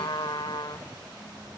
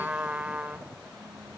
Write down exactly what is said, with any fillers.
(no speech)